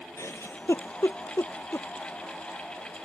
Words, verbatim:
(no speech)